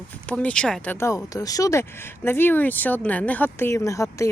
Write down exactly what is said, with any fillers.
помічаєте, да, от всюди навіюється одне – негатив, негатив.